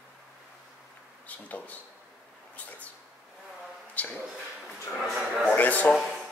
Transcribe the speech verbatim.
Son todos ustedes. ¿Sí? Por eso